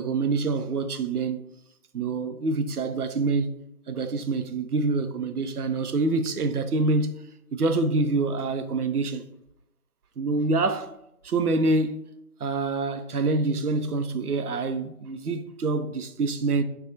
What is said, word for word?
recommendation of what to learn. You know, if it's advertisement, advertisement will give you recommendation. Also, if it's entertainment, it also give you a recommendation. You know, we have so many uh, challenges when it comes to A I. Is it job displacement?